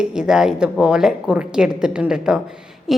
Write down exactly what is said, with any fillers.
ഇതാ ഇതുപോലെ കുറുക്കിയെടുത്തിട്ടുണ്ട് കേട്ടോ.